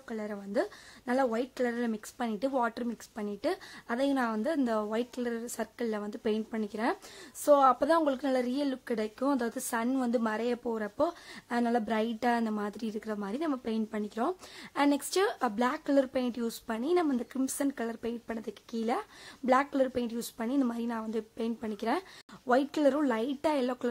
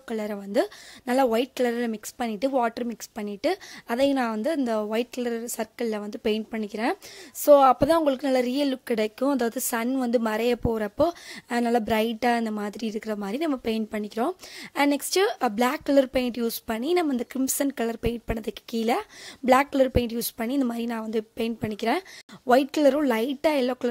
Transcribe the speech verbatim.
கலரை வந்து நல்லா ஒயிட் கலரில் மிக்ஸ் பண்ணிவிட்டு வாட்டர் மிக்ஸ் பண்ணிவிட்டு அதையும் நான் வந்து இந்த ஒயிட் கலர் சர்க்கிளில் வந்து பெயிண்ட் பண்ணிக்கிறேன். ஸோ அப்போ தான் உங்களுக்கு நல்லா ரியல் லுக் கிடைக்கும். அதாவது சன் வந்து மறைய போகிறப்போ நல்லா பிரைட்டாக அந்த மாதிரி இருக்கிற மாதிரி நம்ம பெயிண்ட் பண்ணிக்கிறோம். And next black colour paint use பண்ணி நம்ம இந்த கிரிம்சன் கலர் பெயிண்ட் பண்ணதுக்கு கீழே பிளாக் கலர் பெயிண்ட் யூஸ் பண்ணி இந்த மாதிரி நான் வந்து பெயிண்ட் பண்ணிக்கிறேன். ஒயிட் கலரும் லைட்டாக எல்லோ கலர்